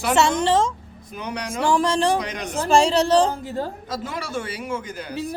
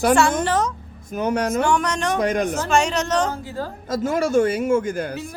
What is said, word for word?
ಸನ್ snowman spiral spiral ಅದು ನೋಡೋದು ಹೆಂಗ್ ಹೋಗಿದೆ.